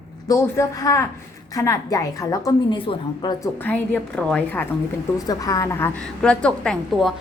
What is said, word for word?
ตู้เสื้อผ้าขนาดใหญ่ค่ะแล้วก็มีในส่วนของกระจกให้เรียบร้อยค่ะตรงนี้เป็นตู้เสื้อผ้านะคะกระจกแต่งตัว